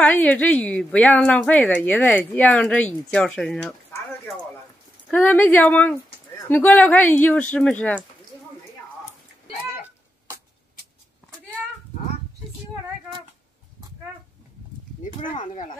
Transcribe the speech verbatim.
反正也这雨不让浪费的，也得让这雨浇身上。啥时候浇我了？刚才没浇吗？没有。你过来我看你衣服湿没湿？衣服没有。爹，老爹啊，吃西瓜来根根。你不能往那边来。